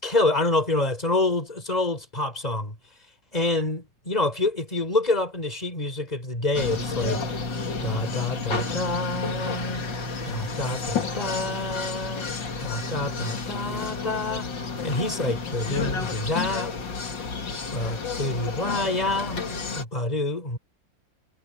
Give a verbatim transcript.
Killer. I don't know if you know that. It's an old it's an old pop song. And, you know, if you if you look it up in the sheet music of the day, it's like da da da da da da da da da da da, and he's like da da da da.